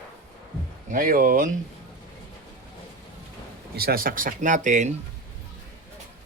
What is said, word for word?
Ngayon, isasaksak natin